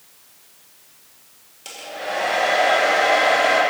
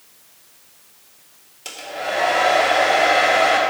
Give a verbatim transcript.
(no speech)